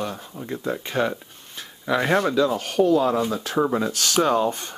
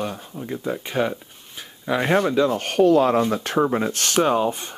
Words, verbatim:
uh, I'll get that cut. Now, I haven't done a whole lot on the turbine itself.